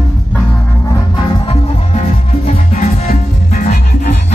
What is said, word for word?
(no speech)